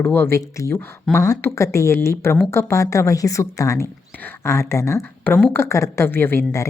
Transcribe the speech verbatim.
ಕೊಡುವ ವ್ಯಕ್ತಿಯು ಮಾತುಕತೆಯಲ್ಲಿ ಪ್ರಮುಖ ಪಾತ್ರ ವಹಿಸುತ್ತಾನೆ. ಆತನ ಪ್ರಮುಖ ಕರ್ತವ್ಯವೆಂದರೆ